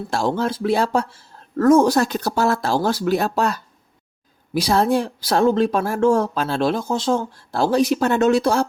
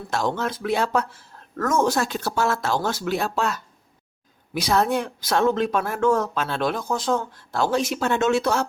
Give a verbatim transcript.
tahu nggak harus beli apa. Lu sakit kepala tahu nggak harus beli apa. Misalnya selalu beli Panadol, Panadolnya kosong. Tahu nggak isi Panadol itu apa?